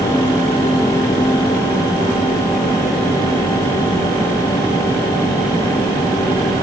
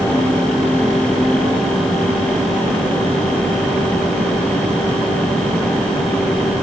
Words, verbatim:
(no speech)